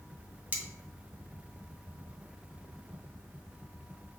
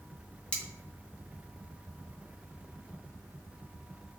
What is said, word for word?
(no speech)